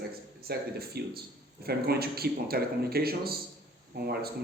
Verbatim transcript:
exactly the field. If I'm going to keep on telecommunications, on wireless communications,